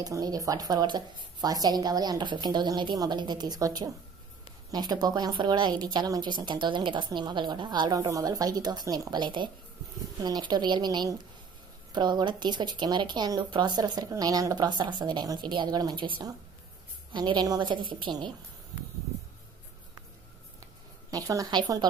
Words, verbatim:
అవుతుంది. ఇది forty four hours fast charging కావాలి. అండర్ ఫిఫ్టీన్ థౌసండ్ అయితే ఈ మొబైల్ అయితే తీసుకోవచ్చు. నెక్స్ట్ పోకో ఎం ఫోర్ కూడా ఇది చాలా మంచి విషయం. టెన్ థౌసండ్కి అయితే వస్తుంది ఈ మొబైల్ కూడా. ఆల్రౌండర్ మొబైల్ ఫైవ్ జీతో వస్తుంది ఈ మొబైల్ అయితే. నెక్స్ట్ రియల్మీ నైన్ ప్రో కూడా తీసుకోవచ్చు కెమెరాకి. అండ్ ప్రాసెసర్ వచ్చేసరికి నైన్ హండ్రెడ్ ప్రాసెసర్ వస్తుంది డైమండ్ సిటీ, అది కూడా మంచి విషయం. అండ్ ఈ రెండు మొబైల్స్ అయితే స్కిప్ చేయండి. నెక్స్ట్ ఉన్న ఐఫోన్ ట్వెల్వ్